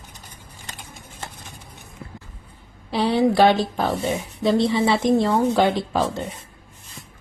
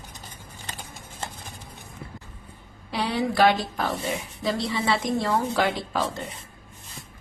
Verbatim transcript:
And garlic powder. Damihan natin yung garlic powder.